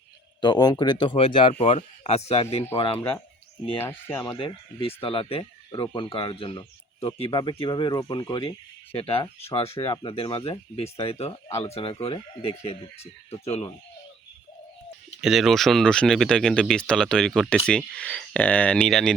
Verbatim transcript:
তো অঙ্কুরিত হয়ে যাওয়ার পর আজ চার দিন পর আমরা নিয়ে আসছি আমাদের বীজতলাতে রোপণ করার জন্য। তো কিভাবে কিভাবে রোপণ করি সেটা সরাসরি আপনাদের মাঝে বিস্তারিত আলোচনা করে দেখিয়ে দিচ্ছি। তো চলুন। এই যে রসুন রসুনের ভিতরে কিন্তু বীজতলা তৈরি করতেছি নিড়ানি